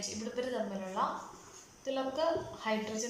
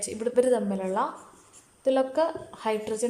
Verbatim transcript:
ഇവിടെ ഇവർ തമ്മിലുള്ള ഇതിലൊക്കെ ഹൈഡ്രജൻ